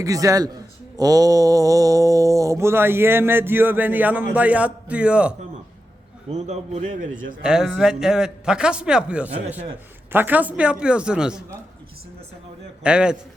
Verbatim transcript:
Güzel. Oo, bu da yeme diyor, beni yanımda yat diyor. Tamam. Bunu da buraya vereceğiz. Evet evet. Takas mı yapıyorsunuz? Evet evet. Takas mı yapıyorsunuz? İkisini de sen oraya koy. Evet.